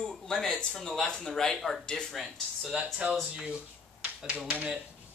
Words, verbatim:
limits from the left and the right are different. So that tells you that the limit